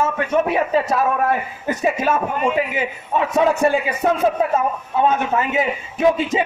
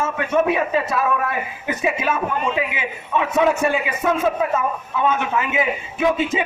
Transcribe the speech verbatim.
पे जो भी अत्याचार हो रहा है इसके खिलाफ हम उठेंगे और सड़क से लेकर संसद तक आवाज उठाएंगे, क्योंकि